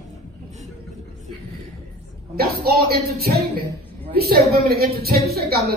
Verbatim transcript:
That's all entertainment. You say women are entertainment. You say got